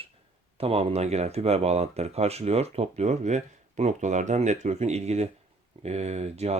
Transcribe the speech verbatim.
tamamından gelen fiber bağlantıları karşılıyor, topluyor ve bu noktalardan network'ün ilgili e, cihaz